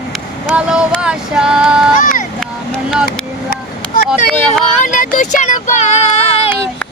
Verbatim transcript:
ভালোবাসা দাম না দিলা অতই হন দুশন ভাই